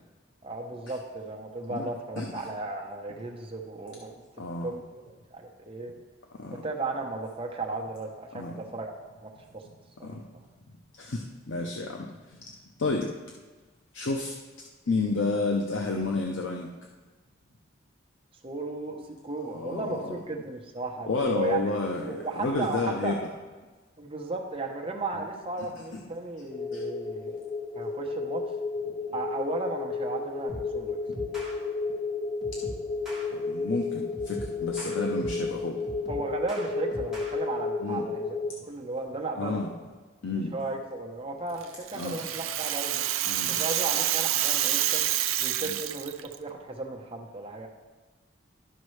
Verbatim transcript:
اه بالظبط، على طول بقى اللي هو اتفرجت على ريلز وتيك توك اه ومش عارف ايه. بتابع انا، ما بتفرجش على عرض لايف عشان كنت اتفرج على ماتش بوسطس. ماشي يا عم. طيب، شفت مين بقى اللي اتأهل الماني ان ذا بانك؟ سولو سيكو والله مبسوط جدا الصراحه اللي وانا هو يعني. والله وحتى الراجل ده حتى هيبة. بالظبط يعني، من غير ما لسه اعرف مين تاني هيخش الماتش. أ- اولا انا مش هيبقى عندي مانع ان سولو يكسب. ممكن فكرة، بس غالبا مش هيبقى هو. هو غالبا مش هيكسب، انا بتكلم على على مم. كل اللي هو اللي انا اقبله. اه مش هو مم. هيكسب ولا هو فعلا كده كده ملوش سلاح صعب قوي. بس هو بيبقى عليه صالح كمان انه يكسب، ويكسب انه يكسب ياخد حزام من حد ولا حاجه.